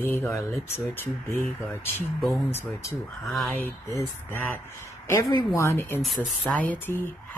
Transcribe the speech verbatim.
big, our lips were too big, our cheekbones were too high, this, that. Everyone in society